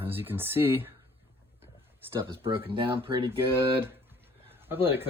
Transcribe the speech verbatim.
As you can see, stuff is broken down pretty good. I've let it